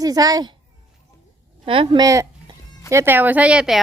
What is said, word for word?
สิใช่ฮะแม่ยายแต๋วไปใช่ยายแต๋ว